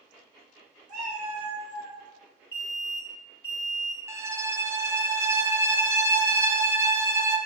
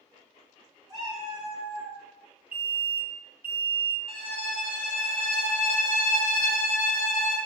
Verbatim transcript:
(no speech)